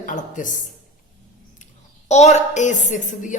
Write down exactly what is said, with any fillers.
अड़तीस और ए सिक्स दिया